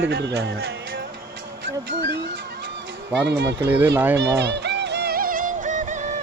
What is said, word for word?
இருக்காங்க. பாருங்க மக்களே, இது நியாயமா?